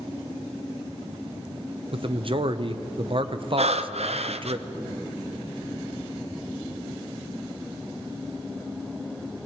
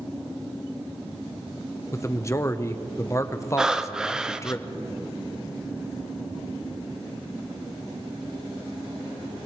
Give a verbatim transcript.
With the majority, the bark of thought is allowed to drip.